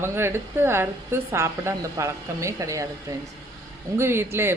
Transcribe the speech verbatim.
அவங்க எடுத்து அறுத்து சாப்பிட அந்த பழக்கமே கிடையாது ஃப்ரெண்ட்ஸ். உங்கள் வீட்டில்